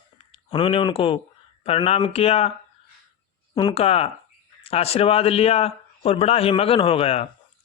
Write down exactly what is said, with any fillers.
उन्होंने उनको प्रणाम किया, उनका आशीर्वाद लिया और बड़ा ही मगन हो गया।